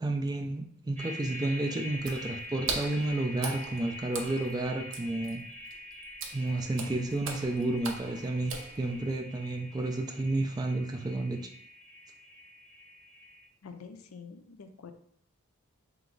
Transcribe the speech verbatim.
También un cafecito en leche como que lo transporta a uno al hogar, como al calor del hogar, como, como a sentirse uno seguro, me parece a mí. Siempre también, por eso soy muy fan del café con leche. ¿Vale? Sí, de acuerdo.